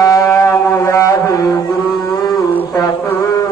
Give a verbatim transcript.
Waheguru Sat